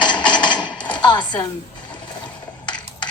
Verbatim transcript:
Awesome.